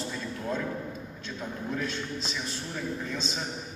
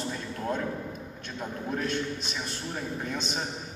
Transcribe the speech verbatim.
território, ditaduras, censura à imprensa